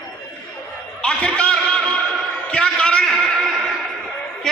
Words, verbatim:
आखिरकार क्या कारण है